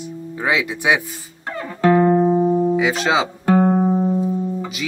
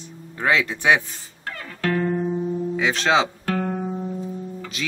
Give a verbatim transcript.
Right, it's F. F sharp. G.